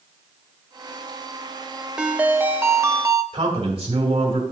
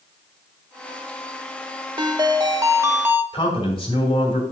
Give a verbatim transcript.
Competence no longer